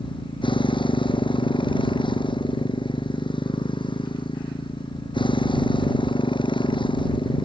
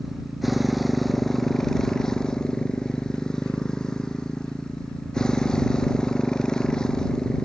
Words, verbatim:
(no speech)